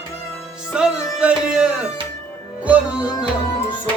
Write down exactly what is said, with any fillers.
Sarılayı korudum.